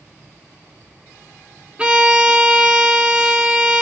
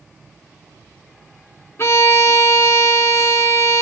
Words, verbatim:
(no speech)